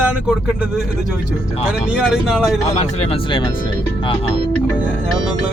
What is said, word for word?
ാണ് കൊടുക്കേണ്ടത് എന്ന് ചോദിച്ചു. കാരണം നീ അറിയുന്ന ആളായിരുന്നു. മനസ്സിലായി മനസ്സിലായി മനസ്സിലായി. ഞാൻ ഒന്നൊന്ന്